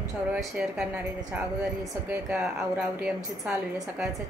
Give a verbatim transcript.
तुमच्याबरोबर शेअर करणार आहे. त्याच्या अगोदर हे सगळे का आवरावरी आमची चालू आहे. सकाळचं